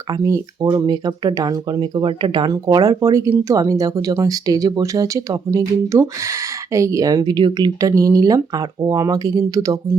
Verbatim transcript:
আমি ওর মেকআপটা ডান কর মেকআপ আর্টটা ডান করার পরে কিন্তু আমি দেখো যখন স্টেজে বসে আছে তখনই কিন্তু এই ভিডিও ক্লিপটা নিয়ে নিলাম। আর ও আমাকে কিন্তু তখন